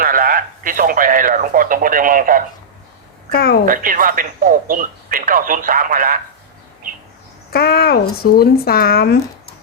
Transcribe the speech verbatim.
นั่นแหละที่ส่งไปให้ละหลวงพ่อตำบลในเมืองครับเก้าแต่คิดว่าเป็นเก้าศูนย์เป็นเก้าศูนย์สามมาละเก้าศูนย์สาม